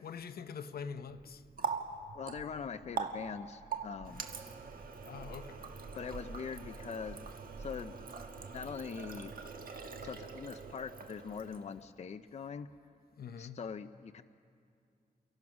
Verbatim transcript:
What did you think of the Flaming Lips? Well, they were one of my favorite bands. Um, oh, okay. But it was weird because, so not only, so in this park, there's more than one stage going. Mm-hmm. So you can